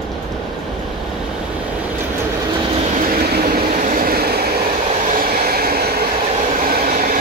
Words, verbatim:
(no speech)